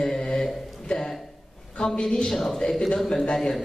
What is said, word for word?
Uh, the combination of the epidermal barrier